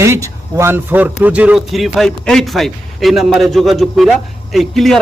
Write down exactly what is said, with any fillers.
eight one four two zero three five eight five এই নাম্বারে যোগাযোগ কইরা এই ক্লিয়ার